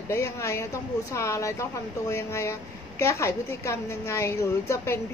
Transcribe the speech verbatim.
ได้ยังไงต้องบูชาอะไรต้องทำตัวยังไงอะแก้ไขพฤติกรรมยังไงหรือจะเป็น